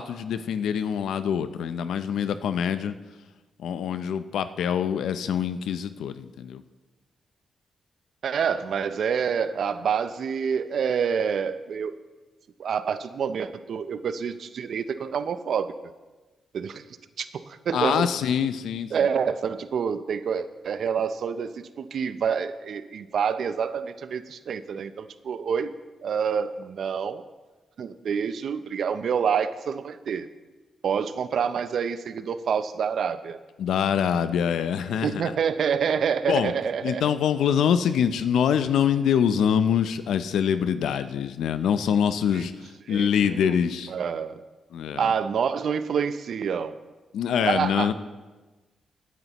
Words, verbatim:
de defenderem um lado ou outro, ainda mais no meio da comédia, onde o papel é ser um inquisitor, entendeu? É, mas é a base, é, eu, a partir do momento, eu conheço gente de direita que é homofóbica, entendeu? Tipo, ah, sim, sim, sim. É, sabe, tipo, tem é, relações assim, tipo, que vai, invadem exatamente a minha existência, né? Então, tipo, oi, uh, não, beijo, obrigado. O meu like você não vai ter. Pode comprar mais aí seguidor falso da Arábia. Da Arábia, é. Bom, então a conclusão é o seguinte, nós não endeusamos as celebridades, né? Não são nossos líderes. É. É. Ah, nós não influenciam. É, não.